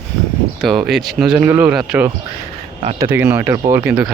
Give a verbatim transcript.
তো এই নৌযানগুলো রাত্র আটটা থেকে নয়টার পর কিন্তু